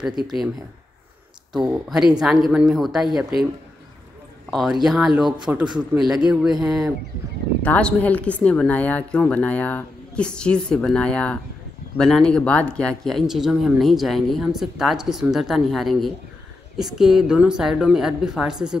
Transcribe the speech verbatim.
प्रति प्रेम है। तो हर इंसान के मन में होता ही है प्रेम, और यहाँ लोग फ़ोटोशूट में लगे हुए हैं। ताजमहल किसने बनाया, क्यों बनाया, किस चीज़ से बनाया, बनाने के बाद क्या किया, इन चीज़ों में हम नहीं जाएंगे। हम सिर्फ ताज की सुंदरता निहारेंगे। इसके दोनों साइडों में अरबी फ़ारसी से